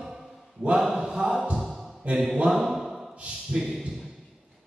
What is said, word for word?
one heart, and one spirit.